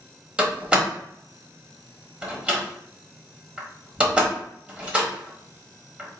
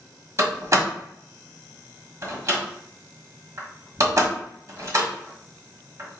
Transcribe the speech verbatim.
(no speech)